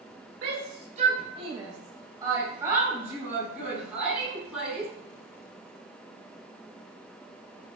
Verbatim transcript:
Mister Penis, I found you a good hiding place.